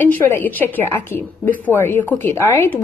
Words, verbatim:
ensure that you check your ackee before you cook it. All right.